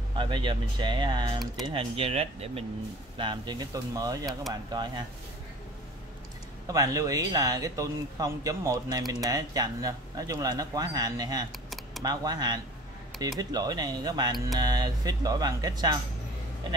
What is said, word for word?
Rồi bây giờ mình sẽ à, tiến hành generate để mình làm trên cái tool mới cho các bạn coi ha. Các bạn lưu ý là cái tool không chấm một này mình đã chặn rồi, nói chung là nó quá hạn này ha, báo quá hạn. Thì fix lỗi này các bạn à, fix lỗi bằng cách sau.